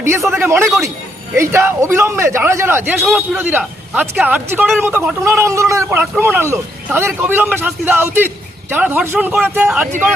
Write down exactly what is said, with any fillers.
DSO থেকে মনে করি এইটা অবিলম্বে যারা যারা যে সমস্ত বিরোধীরা আজকে আরজি করের মতো ঘটনার আন্দোলনের উপর আক্রমণ আনলো তাদেরকে অবিলম্বে শাস্তি দেওয়া উচিত। যারা ধর্ষণ করেছে আরজি করে